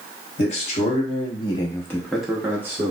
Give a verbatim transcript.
Extraordinary meeting of the Petrograd Soviet